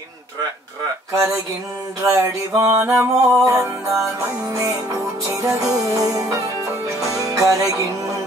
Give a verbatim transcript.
கரைகின்ற அடிவானமோ மண்ணே பூச்சிறகு கரைகின்ற